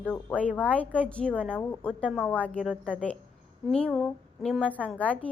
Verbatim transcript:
ವೈವಾಹಿಕ ಜೀವನವು ಉತ್ತಮವಾಗಿರುತ್ತದೆ. ನೀವು ನಿಮ್ಮ ಸಂಗಾತಿ